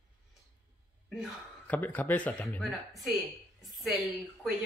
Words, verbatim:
No. Cabeza también. Bueno, ¿no? Sí, el cuello